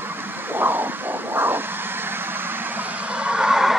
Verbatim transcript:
(no speech)